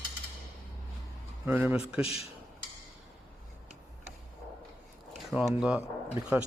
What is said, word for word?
Önümüz kış. Şu anda birkaç